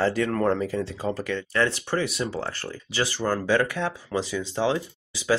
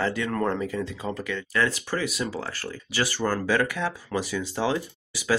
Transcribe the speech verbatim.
I didn't want to make anything complicated, and it's pretty simple actually. Just run BetterCap once you install it. Just